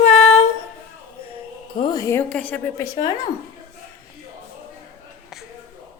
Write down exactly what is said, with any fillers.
Correu, quer saber, pessoal, não?